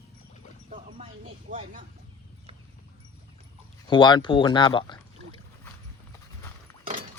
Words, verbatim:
หัวมันพูขึ้นมาบ่